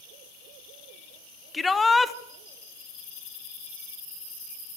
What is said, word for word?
Get off!